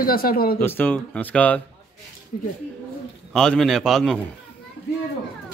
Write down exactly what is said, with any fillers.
दोस्तों नमस्कार, आज मैं नेपाल में हूँ।